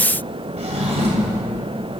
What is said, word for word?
(no speech)